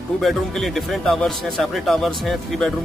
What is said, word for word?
two bedroom के लिए different towers हैं, सेपरेट टावर्स हैं, थ्री बेडरूम